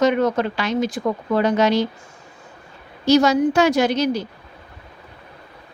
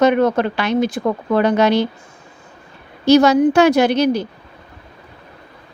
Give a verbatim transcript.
ఒకరు ఒకరు టైం ఇచ్చుకోకపోవడం కానీ ఇవంతా జరిగింది.